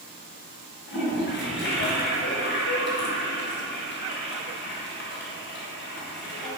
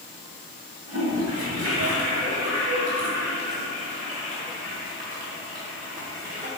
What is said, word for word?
(no speech)